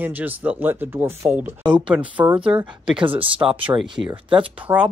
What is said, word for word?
hinges that let the door fold open further because it stops right here. That's probably